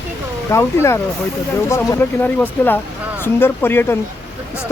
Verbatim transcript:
गावठी नारळ होय. तर देवबाग समुद्र किनारी वसलेला सुंदर पर्यटन